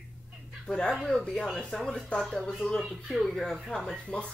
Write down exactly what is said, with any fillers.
But I will be honest, I would have thought that was a little peculiar of how much muscle